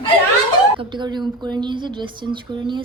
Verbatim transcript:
কাপটি cup remove করে নিয়েছি, dress change করে নিয়েছি।